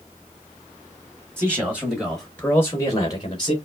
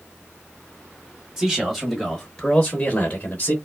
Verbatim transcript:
Seashells from the Gulf, pearls from the Atlantic, and obsidian